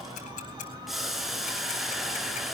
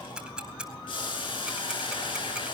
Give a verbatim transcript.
(no speech)